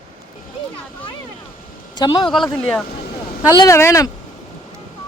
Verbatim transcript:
ചമ്മ കൊള്ളത്തില്ല, നല്ലതാ, വേണം.